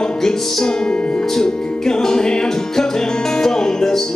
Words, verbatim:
A good son who took a gun and cut him from this